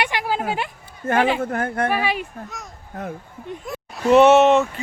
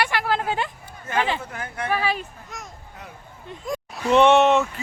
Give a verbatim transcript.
ସାଙ୍ଗମାନଙ୍କୁ କହିଦେ hello କହିଦେ high high high.